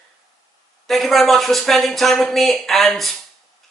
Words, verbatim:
Thank you very much for spending time with me, and